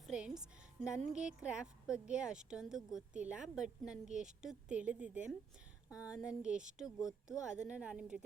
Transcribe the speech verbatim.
friends, ನನಗೆ craft ಬಗ್ಗೆ ಅಷ್ಟೊಂದು ಗೊತ್ತಿಲ್ಲ, ಬಟ್ ನನಗೆ ಎಷ್ಟು ತಿಳಿದಿದೆ, ನನಗೆ ಎಷ್ಟು ಗೊತ್ತು ಅದನ್ನು ನಾನು ನಿಮ್ಮ ಜೊತೆ